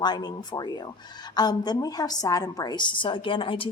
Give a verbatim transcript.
lining for you. Um, then we have Sad Embrace. So again, I do